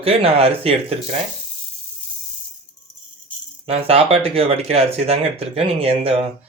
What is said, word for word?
நான் அரிசி எடுத்துருக்கிறேன். நான் சாப்பாட்டுக்கு வடிக்கிற அரிசி தாங்க எடுத்துருக்கேன். நீங்கள் எந்த